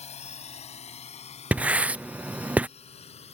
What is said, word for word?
(no speech)